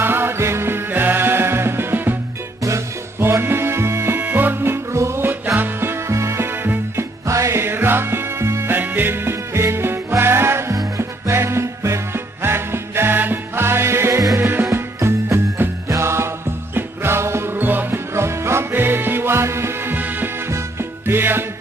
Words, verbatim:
ดินแดนฝึกฝนคนรู้จักให้รักแผ่นดินถิ่นแคว้นเป็นเป็ดแผ่นแดนไทยยามศึกเรารวมรบพร้อมเพรีวันเพียง